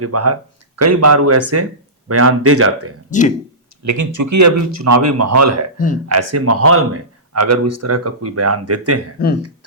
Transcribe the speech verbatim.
के बाहर कई बार वो ऐसे बयान दे जाते हैं जी, लेकिन चूंकि अभी चुनावी माहौल है, ऐसे माहौल में अगर वो इस तरह का कोई बयान देते हैं